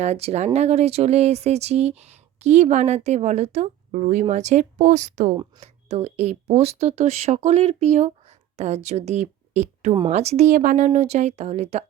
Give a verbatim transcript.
আজ রান্নাঘরে চলে এসেছি কি বানাতে বলো তো, রুই মাছের পোস্ত। তো এই পোস্ত তো সকলের প্রিয়, তা যদি একটু মাছ দিয়ে বানানো যায় তাহলে তো